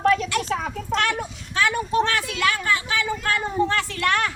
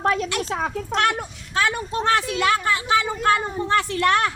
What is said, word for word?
Bayad mo sa akin. Kalong, kalong ko nga sila. Kalong-kalong ko nga sila.